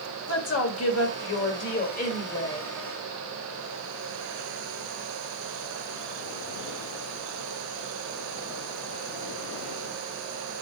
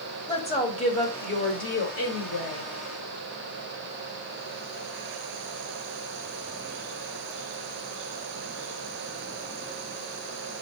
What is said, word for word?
Let's all give up the ordeal anyway.